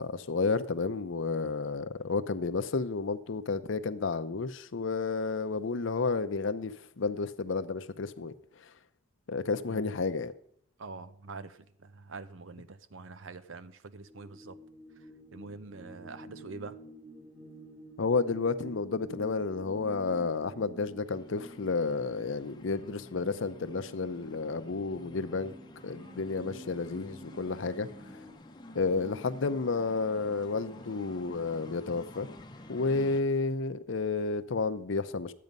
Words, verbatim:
صغير تمام، وهو كان بيمثل ومامته كانت هي كانت علوش، و- وابوه اللي هو بيغني في باند وسط البلد ده مش فاكر اسمه ايه. آه، كان اسمه هاني حاجة يعني. اه عارف ال... عارف المغني ده اسمه هنا حاجة فعلا، مش فاكر اسمه ايه بالظبط. المهم آه، احداثه ايه بقى؟ هو دلوقتي الموضوع بيتناول ان هو احمد داش ده كان طفل، آه، يعني بيدرس في مدرسة انترناشونال، آه، ابوه مدير بنك، الدنيا ماشية لذيذ وكل حاجة. آه، لحد ما والده آه، بيتوفى، وطبعا بيحصل مشاكل